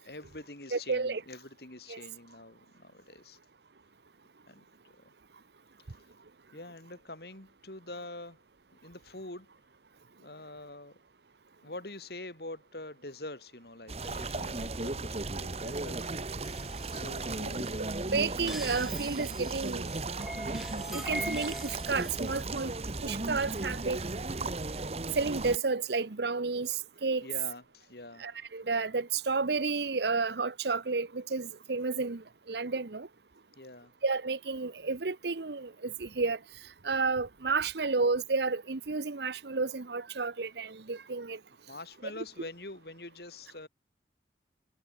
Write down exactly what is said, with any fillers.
Everything is Little changing. ex- Everything is yes. changing now nowadays. And uh, yeah, and uh, coming to the in the food, uh, what do you say about uh, desserts? You know, like uh, different. Baking uh, field is getting, you can see many push carts, small small push carts have been selling desserts like brownies, cakes, Yeah, yeah, and uh, that strawberry uh, hot chocolate, which is famous in London. No, yeah, they are making everything is here. Uh, marshmallows, they are infusing marshmallows in hot chocolate and dipping it. marshmallows. When you when you just uh,